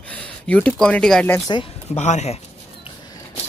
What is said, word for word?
YouTube community guideline से बाहर है।